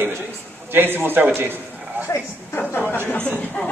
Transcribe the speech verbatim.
Jason, we'll start with Jason.